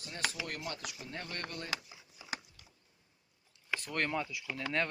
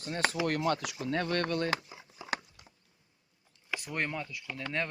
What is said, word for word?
Вони свою маточку не вивели. Свою маточку не, не